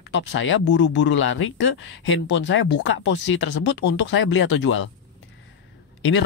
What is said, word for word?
laptop saya, buru-buru lari ke handphone saya, buka posisi tersebut untuk saya beli atau jual. Ini